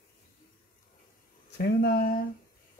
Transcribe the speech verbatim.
さよなら。